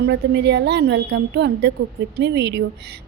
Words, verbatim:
నమస్తే మిరియాల and welcome to అంతే కుక్ విత్ మీ వీడియో.